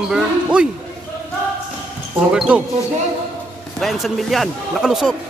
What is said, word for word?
Number, uy! Number two. Ryan San Millan, nakalusot.